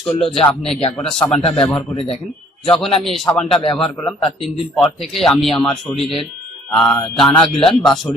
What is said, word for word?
করলো যে আপনি গ্যাকোডাস সাবানটা ব্যবহার করে দেখেন। যখন আমি এই সাবানটা ব্যবহার করলাম তার তিন দিন পর থেকে আমি আমার শরীরের দানা গ্ল্যান্ড বা